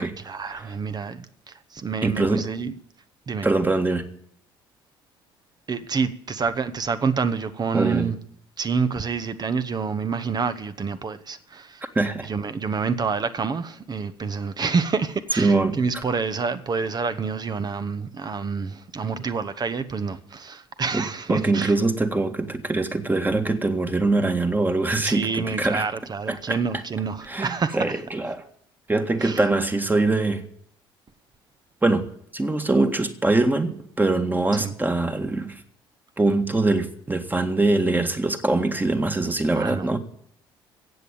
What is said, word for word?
Claro, mira, me, me Incluso, puse, dime. perdón, perdón, dime. Eh, sí, te estaba, te estaba contando, yo No, con dime. cinco seis siete años yo me imaginaba que yo tenía poderes. Yo me, yo me aventaba de la cama eh, pensando que, que Simón. mis poderes, a- poderes arácnidos iban a, a- a amortiguar la caída y pues no. O, o que incluso hasta como que te querías que te dejara que te mordiera una araña, ¿no? O algo así, que Sí, te me, picara. claro, claro, ¿quién no? ¿Quién no? Sí, claro. Fíjate que tan así soy de... Bueno, sí me gusta mucho Spider-Man, pero no Sí. hasta el punto del, de fan de leerse los cómics y demás, eso sí, la Ah, verdad, no. ¿no?